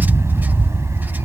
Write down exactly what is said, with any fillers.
(no speech)